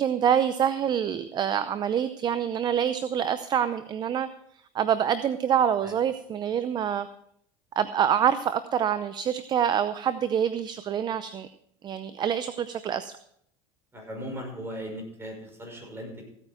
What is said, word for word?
يمكن ده يسهّل آآ عملية يعني إن أنا ألاقي شغل أسرع من إن أنا أبقى باقدّم كده على وظايف من غير ما أبقى عارفة أكتر عن الشركة أو حد جايب لي شغلانة عشان يعني ألاقي شغل بشكل أسرع. عمومًا هو إنِّك تخسري شُغلانتِك